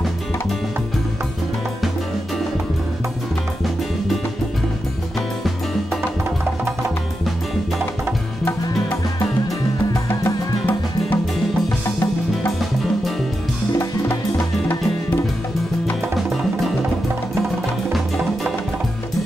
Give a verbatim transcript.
(no speech)